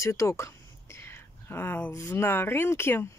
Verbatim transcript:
цветок на рынке